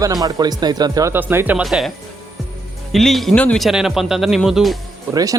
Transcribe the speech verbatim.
ಮಾಡ್ಕೊಳ್ಳಿ ಸ್ನೇಹಿತರೆ ಅಂತ ಹೇಳ್ತಾ ಸ್ನೇಹಿತರೆ ಮತ್ತೆ ಇಲ್ಲಿ ಇನ್ನೊಂದು ವಿಚಾರ ಏನಪ್ಪ ಅಂತಂದರೆ ನಿಮ್ಮದು ರೇಷನ್